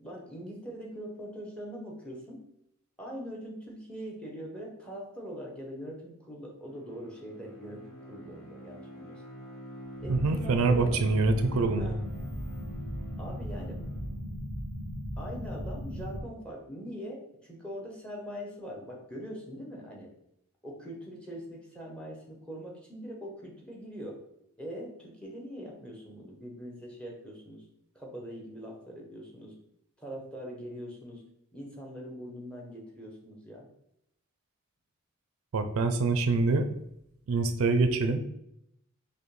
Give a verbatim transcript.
Bak İngiltere'deki röportajlarına bakıyorsun. Aynı ödül Türkiye'ye geliyor böyle taraftar olarak ya da yönetim kurulu, o da doğru şeyde yönetim kurulu oluyor yanlış bilmiyorsam. Fenerbahçe'nin yönetim kurulunda. Abi yani aynı adam jargon farklı. Niye? Çünkü orada sermayesi var. Bak görüyorsun değil mi? Hani o kültür içerisindeki sermayesini korumak için direkt o kültüre giriyor. E Türkiye'de niye yapmıyorsun bunu? Birbirinize şey yapıyorsunuz. Kabadayı gibi laflar ediyorsunuz. Taraftarı geriyorsunuz. İnsanların burnundan getiriyorsunuz ya. Bak ben sana şimdi Insta'ya geçelim.